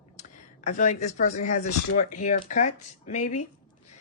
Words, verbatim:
I feel like this person has a short haircut, maybe.